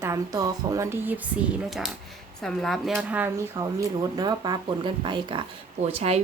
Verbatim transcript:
ตามต่อของวันที่ยี่สิบสี่นะจ๊ะสำหรับแนวทางมีเขามีรถเนาะปะปนกันไปกะโปรดใช้